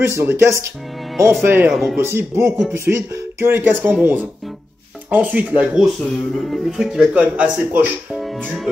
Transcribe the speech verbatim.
Ils ont des casques en fer, donc aussi beaucoup plus solides que les casques en bronze. Ensuite, la grosse, le, le truc qui va être quand même assez proche du